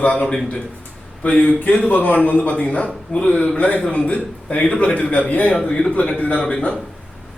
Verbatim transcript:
அப்படின்ட்டு. இப்போ கேது பகவான் வந்து பார்த்தீங்கன்னா ஒரு விநாயகர் வந்து இடுப்பில் கட்டியிருக்காரு. ஏன் இடுப்பில் கட்டியிருக்காரு அப்படின்னா